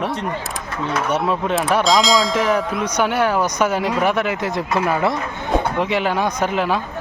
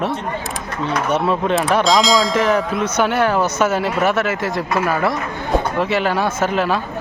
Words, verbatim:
ధర్మపురి అంట. రాము అంటే పిలుస్తానే వస్తుందని బ్రదర్ అయితే చెప్తున్నాడు. ఓకేలేనా, సర్లేనా?